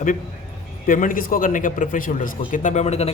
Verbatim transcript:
अभी पेमेंट किसको करने का, प्रेफरेंस होल्डर्स को। कितना पेमेंट करने